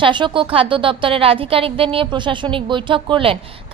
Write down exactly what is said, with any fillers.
শাসক ও খাদ্য দপ্তরের আধিকারিকদের নিয়ে প্রশাসনিক বৈঠক করলেন